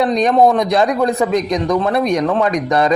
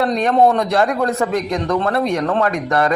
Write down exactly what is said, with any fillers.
ನಿಯಮವನ್ನು ಜಾರಿಗೊಳಿಸಬೇಕೆಂದು ಮನವಿಯನ್ನು ಮಾಡಿದ್ದಾರೆ.